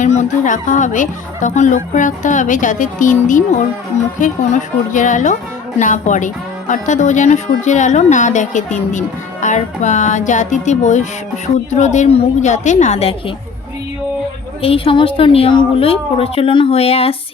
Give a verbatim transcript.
এর মধ্যে রাখা হবে তখন লক্ষ্য রাখতে হবে যাতে তিন দিন ওর মুখে কোনো সূর্যের আলো না পড়ে, অর্থাৎ ও যেন সূর্যের আলো না দেখে তিন দিন। আর জাতিতে বৈশ্য শূদ্রদের মুখ যাতে না দেখে, এই সমস্ত নিয়মগুলোই প্রচলন হয়ে আসছে।